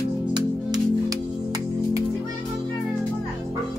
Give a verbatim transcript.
(no speech)